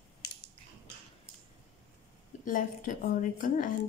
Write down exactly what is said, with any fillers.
left auricle and